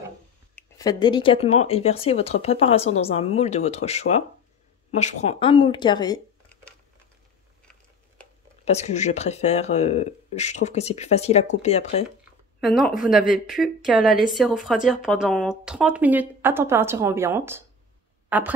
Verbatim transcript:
Faites délicatement et versez votre préparation dans un moule de votre choix. Moi je prends un moule carré parce que je préfère, euh, je trouve que c'est plus facile à couper après. Maintenant vous n'avez plus qu'à la laisser refroidir pendant trente minutes à température ambiante. Après